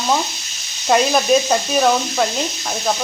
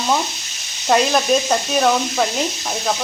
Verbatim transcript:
நம்ம கையில் அப்படியே தட்டி ரவுண்ட் பண்ணி அதுக்கப்புறம்